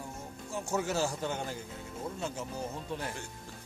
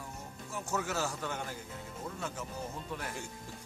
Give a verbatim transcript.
これから働かなきゃいけないけど、俺なんかもう本当ね